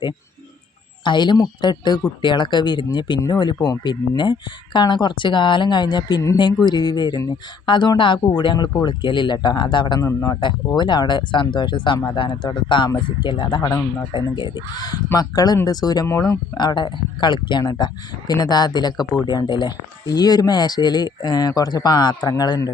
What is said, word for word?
സമയത്ത് അതിൽ മുട്ടയിട്ട് കുട്ടികളൊക്കെ വിരിഞ്ഞ് പിന്നെ ഓല് പോകും. പിന്നെ കാണാൻ കുറച്ച് കാലം കഴിഞ്ഞാൽ പിന്നെയും കുരുവി വരുന്നു. അതുകൊണ്ട് ആ കൂട് ഞങ്ങൾ പൊളിക്കലില്ല കേട്ടോ. അതവിടെ നിന്നോട്ടെ, ഓലവിടെ സന്തോഷ സമാധാനത്തോടെ താമസിക്കല്ല, അതവിടെ നിന്നോട്ടെ എന്ന് കരുതി. മക്കളുണ്ട്, സൂര്യമോളും അവിടെ കളിക്കുകയാണ് കേട്ടോ. പിന്നെ അത് അതിലൊക്കെ പൊടിയുണ്ടല്ലേ. ഈ ഒരു മേശയിൽ കുറച്ച് പാത്രങ്ങളുണ്ട്